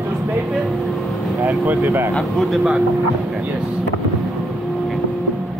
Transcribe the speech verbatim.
Newspaper. And put the bag. And put the bag. Okay. Yes. Okay.